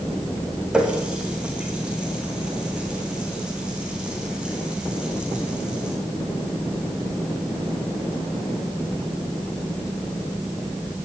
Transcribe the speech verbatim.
(no speech)